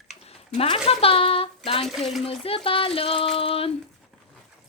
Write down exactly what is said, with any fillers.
Merhaba, ben Kırmızı Balon.